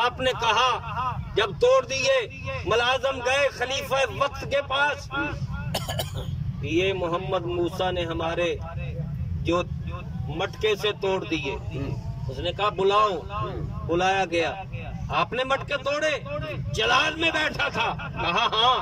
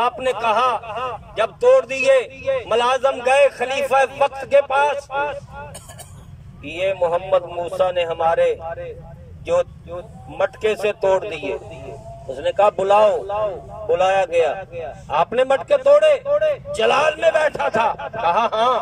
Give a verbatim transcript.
आपने कहा जब तोड़ दिए, मुलाजम गए खलीफा वक्त के पास, ये मोहम्मद मूसा ने हमारे जो मटके से तोड़ दिए। उसने कहा बुलाओ, बुलाया गया। आपने मटके तोड़े? जलाल में बैठा था। कहा हाँ।